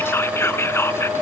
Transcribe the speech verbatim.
Time to get off it.